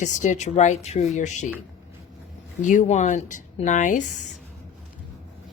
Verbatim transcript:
to stitch right through your sheet. You want nice